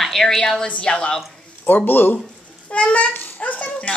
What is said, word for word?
Ariel is yellow. Or blue. Mama, no.